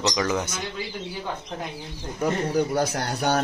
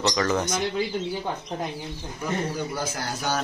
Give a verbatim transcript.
पकड़ लो ऐसे।